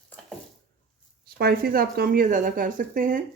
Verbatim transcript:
Spices आप कम या ज़्यादा कर सकते हैं।